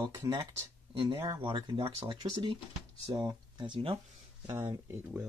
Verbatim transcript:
will connect in there. Water conducts electricity, so as you know, um, it will